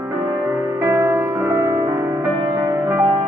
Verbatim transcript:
(no speech)